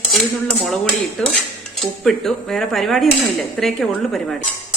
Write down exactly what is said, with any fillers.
ഒരു നുള്ള മുളക് പൊടി ഇട്ടു, ഉപ്പിട്ടു. വേറെ പരിപാടിയൊന്നുമില്ല, ഇത്രയൊക്കെ ഉള്ളു പരിപാടി.